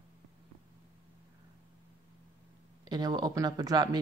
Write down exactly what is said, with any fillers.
And it will open up a drop midi